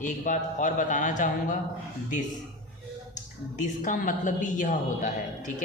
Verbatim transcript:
एक बात और बताना चाहूँगा, दिस दिस का मतलब भी यह होता है, ठीक है।